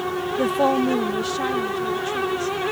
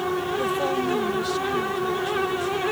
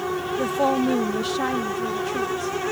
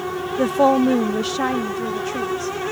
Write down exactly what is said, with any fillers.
The full moon was shining through the trees.